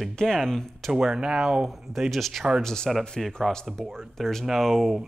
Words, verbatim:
Again, to where now they just charge the setup fee across the board. There's no